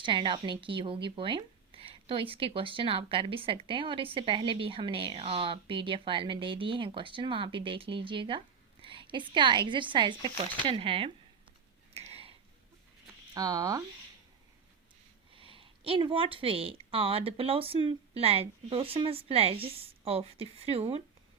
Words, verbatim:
Stand आपने की होगी पोएम, तो इसके क्वेश्चन आप कर भी सकते हैं। और इससे पहले भी हमने पीडीएफ फाइल में दे दिए हैं क्वेश्चन, वहाँ पे देख लीजिएगा। इसका एक्सरसाइज पे क्वेश्चन है, in what way are the blossom ब्लॉसमस फ्लैजेस of the fruit